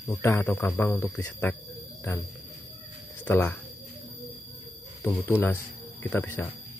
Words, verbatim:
mudah atau gampang untuk disetek, dan setelah tumbuh tunas kita bisa